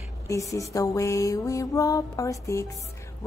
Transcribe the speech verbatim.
This is the way we rub our sticks.